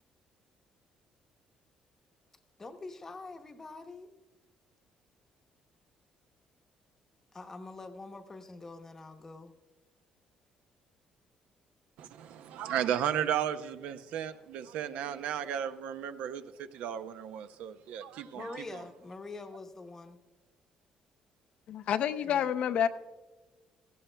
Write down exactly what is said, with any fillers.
Don't be shy, everybody. I I'm gonna let one more person go and then I'll go. All right, the hundred dollars has been sent. Been sent now. Now I gotta remember who the fifty dollar winner was. So yeah, keep on. Maria. Keep on. Maria was the one. I think you gotta remember.